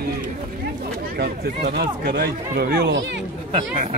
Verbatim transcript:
Kad se danas Karajić pravilo